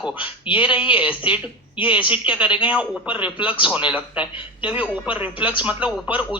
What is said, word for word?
को, ये रही एसिड, ये एसिड क्या करेगा, यहाँ ऊपर रिफ्लक्स होने लगता है। जब ये ऊपर रिफ्लक्स मतलब ऊपर